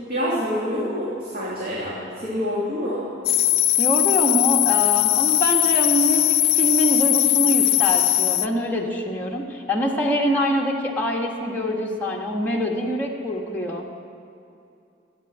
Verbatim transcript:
Biraz yoruyor mu sence ya? Seni yordu mu? Yoruyor mu? Eee, ama bence ya müzik filmin duygusunu yükseltiyor. Ben öyle düşünüyorum. Ya mesela Harry'nin aynadaki ailesini gördüğü sahne, o melodi yürek burkuyor.